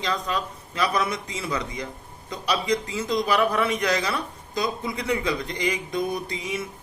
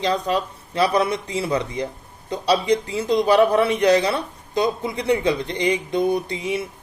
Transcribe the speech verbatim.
यहाँ सात, यहाँ पर हमने तीन भर दिया, तो अब ये तीन तो दोबारा भरा नहीं जाएगा ना, तो कुल कितने विकल्प बचे, एक दो तीन